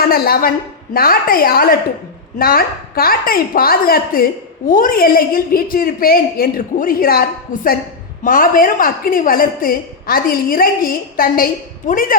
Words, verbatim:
அவன் நாட்டை ஆளட்டும், நான் காட்டை பாதுகாத்து ஊர் எல்லையில் வீற்றிருப்பேன் என்று கூறுகிறார் குசன். மாபெரும் அக்கினி வளர்த்து அதில் இறங்கி தன்னை புனித